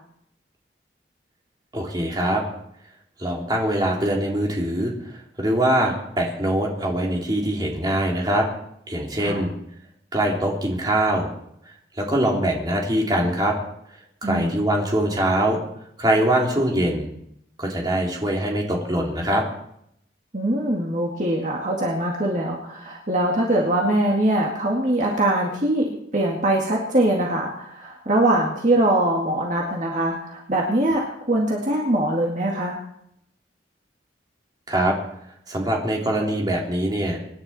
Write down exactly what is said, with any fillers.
โอเคครับ ลองตั้งเวลาเตือนในมือถือหรือว่าแปะโน้ตเอาไว้ในที่ที่เห็นง่ายนะครับอย่างเช่นใกล้โต๊ะกินข้าวแล้วก็ลองแบ่งหน้าที่กันครับใครที่ว่างช่วงเช้าใครว่างช่วงเย็นก็จะได้ช่วยให้ไม่ตกหล่นนะครับ อืมโอเคค่ะเข้าใจมากขึ้นแล้วแล้วถ้าเกิดว่าแม่เนี่ยเขามีอาการที่เปลี่ยนไปชัดเจนนะคะระหว่างที่รอหมอนัดอะนะคะแบบเนี้ยควรจะแจ้งหมอเลยไหมคะครับสำหรับในกรณีแบบนี้เนี่ย